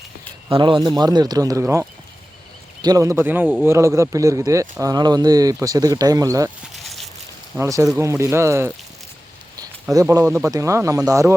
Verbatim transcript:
அதனால் வந்து மருந்து எடுத்துகிட்டு வந்துருக்குறோம். கீழே வந்து பார்த்திங்கன்னா ஓரளவுக்கு தான் பில்லு இருக்குது. அதனால் வந்து இப்போ செதுக்க டைம் இல்லை, அதனால் செதுக்கவும் முடியல. அதே போல் வந்து பார்த்திங்கன்னா நம்ம இந்த அறுவடை